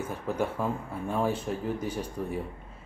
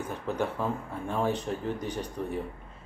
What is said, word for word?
Después de Home, and now I show you this studio.